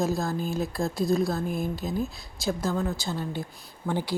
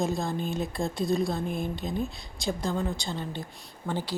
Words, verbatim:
కానీ లెక్క తిథులు కానీ ఏంటి అని చెప్దామని వచ్చానండి. మనకి